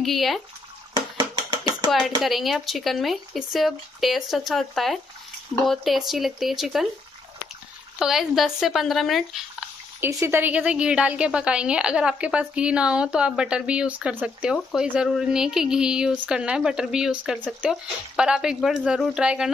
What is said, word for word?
घी है, इसको ऐड करेंगे अब चिकन में। इससे अब टेस्ट अच्छा लगता है, बहुत टेस्टी लगती है चिकन। तो गाइस दस से पंद्रह मिनट इसी तरीके से घी डाल के पकाएंगे। अगर आपके पास घी ना हो तो आप बटर भी यूज़ कर सकते हो, कोई ज़रूरी नहीं है कि घी यूज़ करना है, बटर भी यूज़ कर सकते हो, पर आप एक बार ज़रूर ट्राई करना।